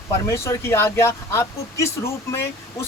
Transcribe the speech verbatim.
परमेश्वर की आज्ञा आपको किस रूप में उस